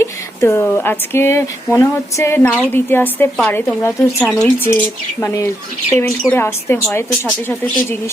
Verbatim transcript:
তো আজকে মনে হচ্ছে নাও দিতে আসতে পারে, তোমরা তো জানোই যে মানে পেমেন্ট করে আসতে হয়, তো সাথে সাথে তো জিনিস